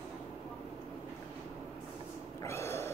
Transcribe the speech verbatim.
(no speech)